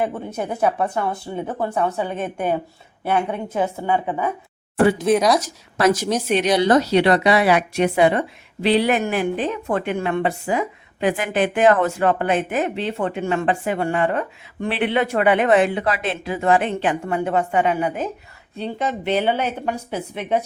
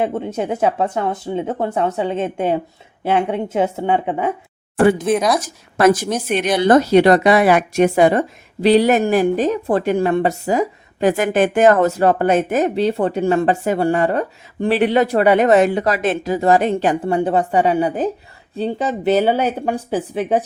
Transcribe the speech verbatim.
గురించి అయితే చెప్పాల్సిన అవసరం లేదు, కొన్ని సంవత్సరాలుగా అయితే యాంకరింగ్ చేస్తున్నారు కదా. పృథ్వీరాజ్ పంచమి సీరియల్లో హీరోగా యాక్ట్ చేశారు. వీళ్ళేనండి ఫోర్టీన్ మెంబర్స్. ప్రజెంట్ అయితే హౌస్ లోపల అయితే వీ ఫోర్టీన్ మెంబర్సే ఉన్నారు. మిడిల్లో చూడాలి వైల్డ్ కార్డ్ ఎంట్రీ ద్వారా ఇంకెంతమంది వస్తారన్నది. ఇంకా వీళ్ళలో అయితే మనం స్పెసిఫిక్గా